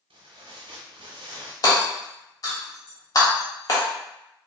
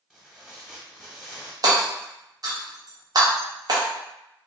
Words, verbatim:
(no speech)